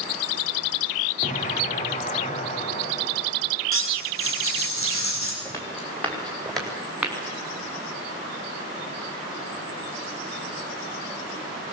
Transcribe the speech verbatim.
(no speech)